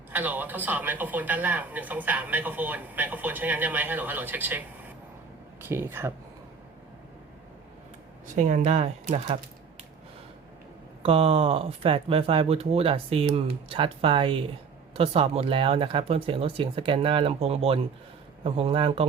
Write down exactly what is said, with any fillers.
ฮัลโหลทดสอบไมโครโฟนด้านล่างหนึ่ง สอง สามไมโครโฟนไมโครโฟนใช้งานได้ไหมฮัลโหลฮัลโหลเช็คเช็คโอเคครับใช้งานได้นะครับก็แฟลช Wi-Fi บลูทูธอัดซิมชาร์จไฟทดสอบหมดแล้วนะครับเพิ่มเสียงลดเสียงสแกนหน้าลำโพงบนลำโพงล่างกล้อง